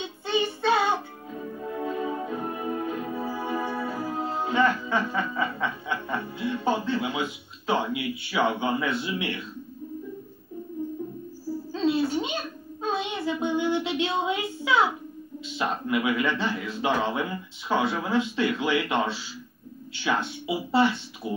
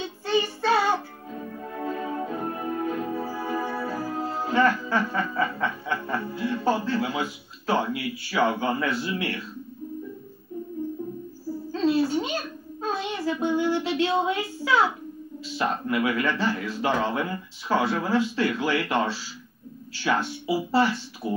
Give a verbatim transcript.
Подивимось, хто нічого не зміг. Не зміг? Ми запилили тобі увесь сад. Сад не виглядає здоровим. Схоже, ви не встигли, тож час у пастку.